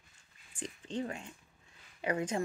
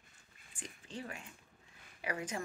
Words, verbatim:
See, be right. Every time